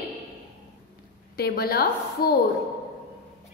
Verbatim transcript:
Table of four.